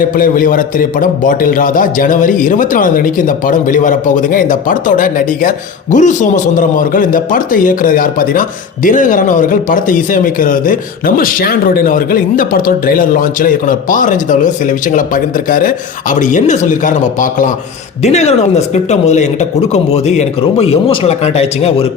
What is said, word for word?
வெளிவர திரைப்படம் பாட்டில் ராதா ஜனவரி இருபத்தி நாலாம் அன்னைக்கு இந்த படம் வெளிவர போகுதுங்க. இந்த படத்தோட நடிகர் குரு சோமசுந்தரம் அவர்கள். இந்த படத்தை இயக்குறது யார் பார்த்தீங்கன்னா தினகரன் அவர்கள். படத்தை இசையமைக்கிறது நம்ம ஷான் ரோடன் அவர்கள். இந்த படத்தோட ட்ரெய்லர் லான்ச்சில் இயக்குனர் பா ரஞ்சித் அவர்கள் சில விஷயங்களை பகிர்ந்திருக்காரு. அப்படி என்ன சொல்லியிருக்காரு நம்ம பார்க்கலாம். தினகரன் அந்த ஸ்கிரிப்டை முதல்ல என்கிட்ட கொடுக்கும்போது எனக்கு ரொம்ப எமோஷனலாக கனெக்ட் ஆயிடுச்சுங்க. ஒரு